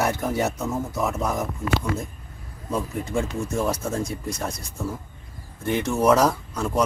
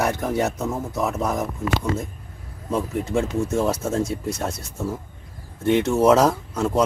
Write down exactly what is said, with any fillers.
కార్యక్రమం చేస్తున్నాం. మా తోట బాగా పుంజుకుంది. మాకు పెట్టుబడి పూర్తిగా వస్తుందని చెప్పేసి ఆశిస్తున్నాం. రేటు కూడా అనుకూల